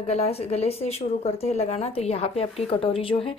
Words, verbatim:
गला गले से शुरू करते हैं लगाना। तो यहाँ पे आपकी कटोरी जो है